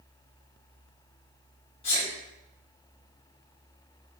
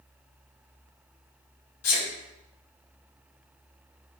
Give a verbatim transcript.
(no speech)